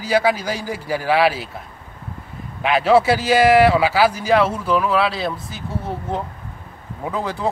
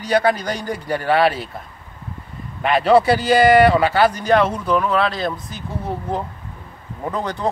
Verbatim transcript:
ya kanitha inde nginya rirarika na njokerie ona kazi ni ya Uhuru tono murari M C kuguo mundu gwitwo